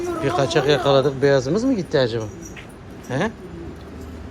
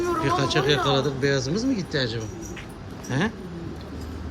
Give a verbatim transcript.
Bir kaçak yakaladık. Beyazımız mı gitti acaba? He?